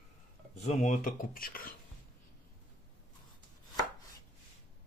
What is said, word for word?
за моята купчика.